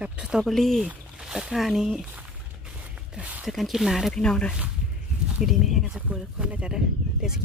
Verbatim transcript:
กับสตรอเบอรี่ตะกร้านี้เจอกันคลิปหน้าได้พี่น้องเลยอยู่ดีไม่ให้กันสักคนทุกคนนะจ๊ะได้